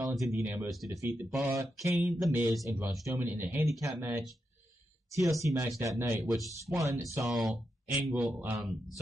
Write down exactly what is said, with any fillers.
Arlington, Dean Ambrose to defeat The Bar, Kane, The Miz, and Braun Strowman in a handicap match, T L C match that night, which one saw Angle, um,